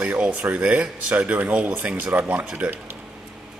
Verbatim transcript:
all through there, so doing all the things that I'd want it to do.